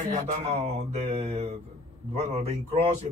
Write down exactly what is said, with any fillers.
Cantando de, bueno, de Bing Crosby.